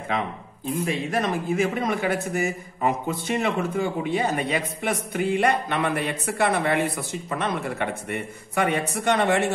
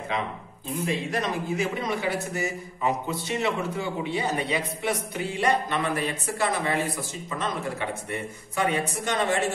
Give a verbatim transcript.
இந்த இதை நமக்கு இது எப்படி நமக்கு கிடைச்சது? அவன் கொஸ்டின்ல கொடுத்துக்கக்கூடிய அந்த எக்ஸ் பிளஸ் த்ரீல நம்ம அந்த எக்ஸுக்கான வேல்யூ சப்ஸ்டிட் பண்ணா நமக்கு அது கிடைச்சது. Sir எக்ஸுக்கான value